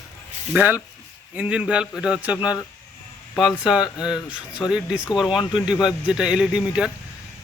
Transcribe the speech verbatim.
valve, engine valve, এটা হচ্ছে আপনার Pulsar sorry discover one twenty five যেটা এলইডি মিটার,